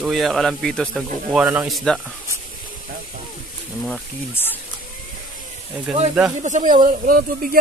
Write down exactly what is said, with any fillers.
Kuya Kalampitos nagkukuha na ng isda. Ng mga kids. Ay ganda. Oy, hindi pa sa maya, wala, wala na tubig yan.